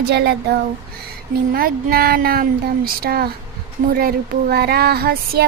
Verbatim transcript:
जलदौ निमग्नानां दंष्ट्रा मुररिपुवराहस्य